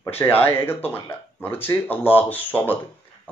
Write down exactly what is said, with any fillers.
പക്ഷേ ആ ഏകത്വമല്ല, മറിച്ച് അല്ലാഹു സ്വമദ്,